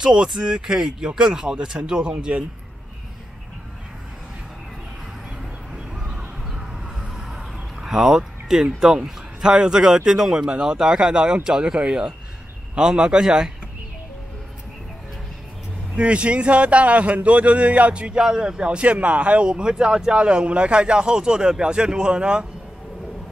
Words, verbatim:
坐姿可以有更好的乘坐空间。好，电动，它有这个电动尾门哦，大家看到用脚就可以了。好，我们把它关起来。旅行车当然很多就是要居家的表现嘛，还有我们会这样加冷，我们来看一下后座的表现如何呢？